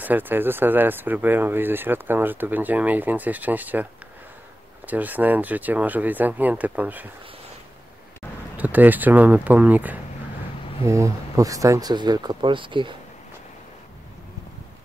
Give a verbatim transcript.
Serca Jezusa, zaraz spróbujemy wyjść do środka, może tu będziemy mieli więcej szczęścia. Chociaż znając życie, może być zamknięte pomszy. Tutaj jeszcze mamy pomnik yy, powstańców wielkopolskich.